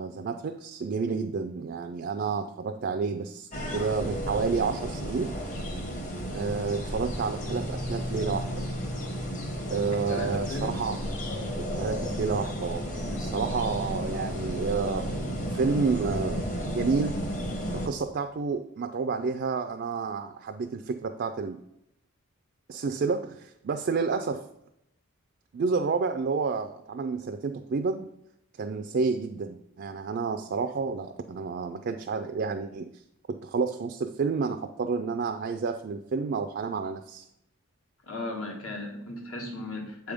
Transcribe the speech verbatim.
ذا ماتريكس جميلة جدا، يعني أنا اتفرجت عليه بس كده من حوالي عشر سنين. آه، اتفرجت على ثلاث أفلام في ليلة واحدة. آه، الصراحة ثلاثة في ليلة واحدة. الصراحة يعني آه، فيلم آه، جميل. القصة بتاعته متعوب عليها، أنا حبيت الفكرة بتاعت السلسلة، بس للأسف الجزء الرابع اللي هو اتعمل من سنتين تقريبا كان سيء جدا. يعني انا الصراحه لا، انا ما ما كانش عارف، يعني كنت خلاص في نص الفيلم انا هضطر ان انا عايز اقفل الفيلم او هنام على نفسي. اه، ما كان كنت تحسه ممل.